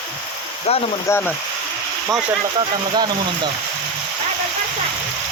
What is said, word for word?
गाणं म्हण गाणं मावशांना काकांना गाणं म्हणून दाव